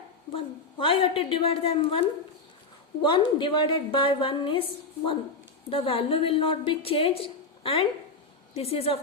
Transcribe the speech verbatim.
one. Why you have to divide them one? one divided by one is one. The value will not be changed, and this is of